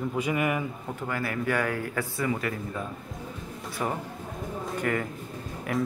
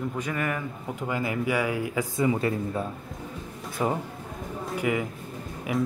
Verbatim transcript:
지금 보시는 오토바이는 엠비아이 에스 모델입니다. 그래서 이렇게